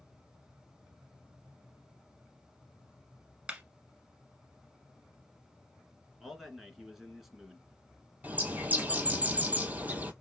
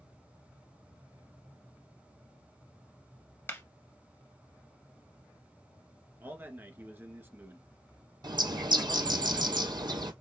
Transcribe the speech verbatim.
All that night he was in this mood.